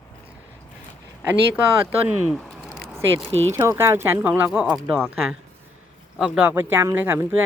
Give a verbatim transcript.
อันนี้ก็ต้นเศรษฐีโชคเก้าชั้นของเราก็ออกดอกค่ะออกดอกประจำเลยค่ะเพื่อนๆ